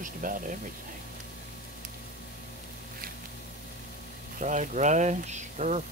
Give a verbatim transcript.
Just about everything. Fried rice, stir